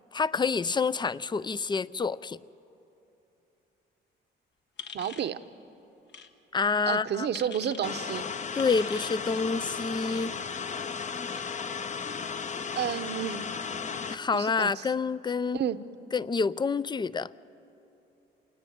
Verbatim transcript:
它可以生产出一些作品。毛笔啊？啊、呃，可是你说不是东西。对，不是东西。嗯，好啦，跟跟、嗯、跟有工具的。